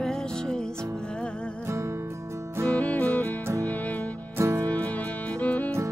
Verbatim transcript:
precious flood.